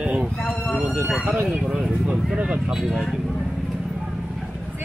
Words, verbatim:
어, 이거 이제 살아있는 거를 여기서 끌어가 잡고 가야 돼.